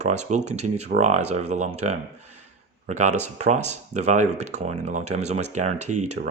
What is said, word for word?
price will continue to rise over the long term. Regardless of price, the value of Bitcoin in the long term is almost guaranteed to rise.